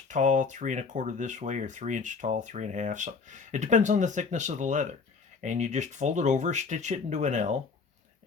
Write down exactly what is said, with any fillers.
tall, three and a quarter this way, or three inch tall, three and a half. So it depends on the thickness of the leather. And you just fold it over, stitch it into an L,